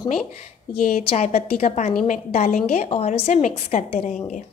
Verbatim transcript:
में ये चाय पत्ती का पानी में डालेंगे और उसे मिक्स करते रहेंगे।